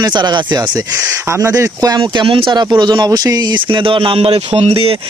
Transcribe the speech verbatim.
চারা গাছে আছে। আপনাদের কেমন কেমন চারা প্রয়োজন অবশ্যই স্ক্রিনে দেওয়া নাম্বারে ফোন দিয়ে